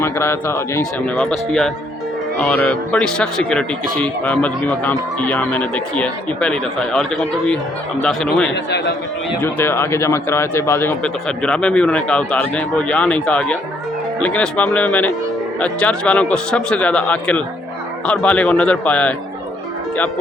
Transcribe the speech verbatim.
कराया था और यहीं से हमने वापस लिया है। और बड़ी सख्त सिक्योरिटी किसी मजहबी मकाम की यहाँ मैंने देखी है, ये पहली दफ़ा है। और जगहों पे भी हम दाखिल हुए हैं, जूते आगे जमा करवाए थे, बाद जगहों पे तो खैर जुराबें भी उन्होंने कहा उतार दें, वो यहाँ नहीं कहा गया। लेकिन इस मामले में मैंने चर्च वालों को सबसे ज़्यादा आकिल और बालिग नज़र पाया है कि आपको